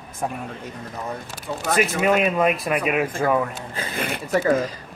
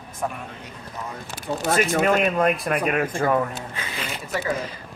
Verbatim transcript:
seven hundred, eight hundred dollars. So, Six million likes and I get a drone. It's like a